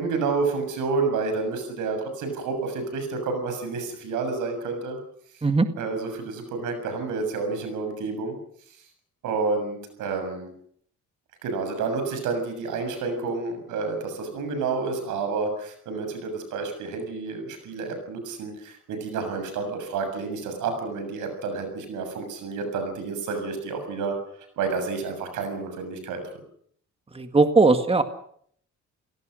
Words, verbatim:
ungenaue Funktion, weil dann müsste der ja trotzdem grob auf den Trichter kommen, was die nächste Filiale sein könnte. Mhm. Äh, so viele Supermärkte haben wir jetzt ja auch nicht in der Umgebung. Und ähm, genau, also da nutze ich dann die, die Einschränkung, äh, dass das ungenau ist, aber wenn wir jetzt wieder das Beispiel Handyspiele-App nutzen, wenn die nach meinem Standort fragt, lehne ich das ab und wenn die App dann halt nicht mehr funktioniert, dann deinstalliere ich die auch wieder, weil da sehe ich einfach keine Notwendigkeit drin. Rigoros, ja.